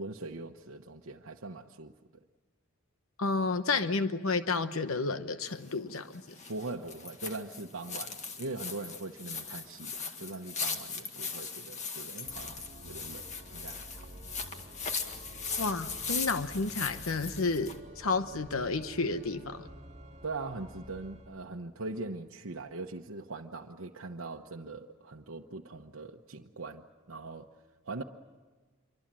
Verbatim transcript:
温水游泳池的中间，还算蛮舒服的。嗯，在里面不会到觉得冷的程度这样子。不会不会，就算是傍晚，因为很多人会去那边看夕阳，就算是傍晚也不会觉得觉得哎好像有点冷，应该还好。哇，冰岛听起来真的是超值得一去的地方。对啊，很值得，呃，很推荐你去啦，尤其是环岛，你可以看到真的很多不同的景观，然后环岛。